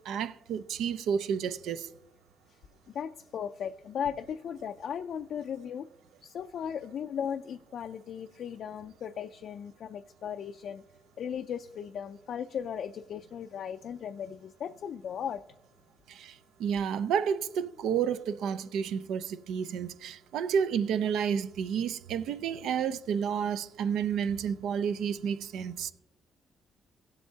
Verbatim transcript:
act to achieve social justice. That's perfect. But before that, I want to review. So far, we've learned equality, freedom, protection from exploration, religious freedom, cultural or educational rights, and remedies. That's a lot. Yeah, but it's the core of the constitution for citizens. Once you internalize these, everything else, the laws, amendments, and policies make sense.